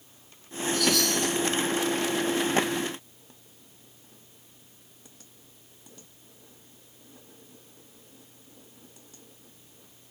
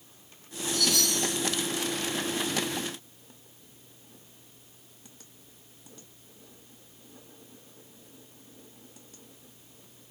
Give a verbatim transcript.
(no speech)